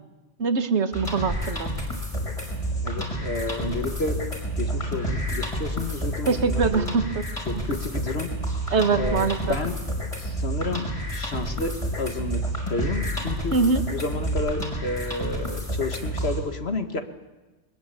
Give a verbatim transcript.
Ne düşünüyorsun bu konu hakkında? Evet, e, öncelikle geçmiş olsun, geçmiş olsun üzüldüm. Teşekkür ederim. Çok kötü bir durum. Evet, e, maalesef. Ben sanırım şanslı azınlıktayım. Çünkü hı hı. bu zamana kadar e, çalıştığım işlerde başıma denk geldi.